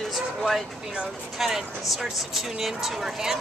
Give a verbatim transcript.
is what, you know, kind of starts to tune into her hand